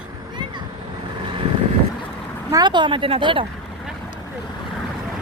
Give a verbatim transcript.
നാളെ പോകാൻ പറ്റുന്നത് കേട്ടോ.